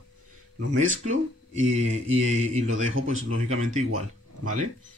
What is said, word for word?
Lo mezclo y, y, y lo dejo pues lógicamente igual, ¿vale?